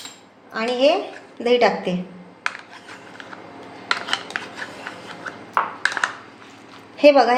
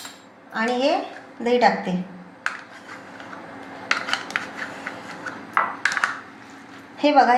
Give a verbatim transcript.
आणि हे दही टाकते. हे बघा